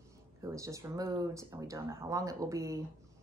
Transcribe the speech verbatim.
who was just removed, and we don't know how long it will be.